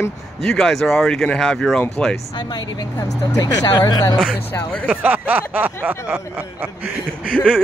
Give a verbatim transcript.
you guys are already going to have your own place. I might even come still take showers. I love the showers.